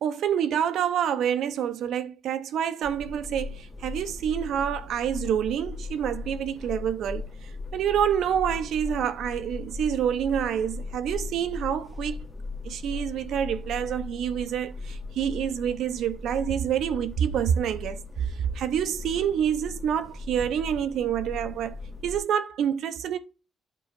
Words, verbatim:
often without our awareness also. Like that's why some people say, have you seen her eyes rolling? She must be a very clever girl. But you don't know why she's her eye, she's rolling her eyes. Have you seen how quick she is with her replies, or he is a, he is with his replies? He's very witty person, I guess. Have you seen he's just not hearing anything, whatever, he's just not interested in